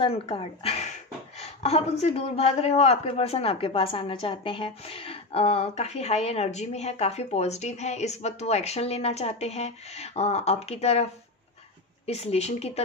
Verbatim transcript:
person card, आप उनसे दूर भाग रहे हो, आपके पर्सन आपके पास आना चाहते हैं, काफ़ी हाई एनर्जी में है, काफ़ी पॉजिटिव है इस वक्त, वो एक्शन लेना चाहते हैं आपकी तरफ, इस रिलेशन की तरफ